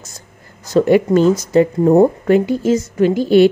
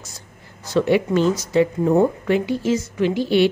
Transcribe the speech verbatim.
So it means that no, twenty is twenty-eight